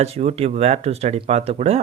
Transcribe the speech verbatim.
YouTube where to study பார்த்து கூட